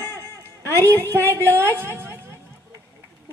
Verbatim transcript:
Arif five Lodge.